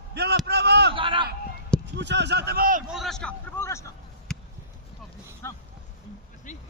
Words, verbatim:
Běla pravo! Slučaj za tebou! Poldražka, poldražka!